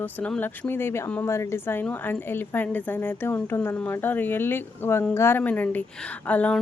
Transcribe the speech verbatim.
చూస్తున్నాం లక్ష్మీదేవి అమ్మవారి design and elephant design అయితే ఉంటుందన్నమాట. రియల్లీ బంగారమేనండి. అలా